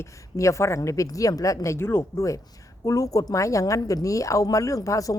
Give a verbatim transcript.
เมียฝรั่งในเบลเยียมและในยุโรปด้วยกูรู้กฎหมายอย่างนั้นกันนี้เอามาเรื่องพาทรง